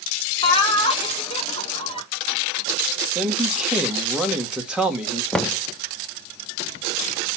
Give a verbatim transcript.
Then he came running to tell me he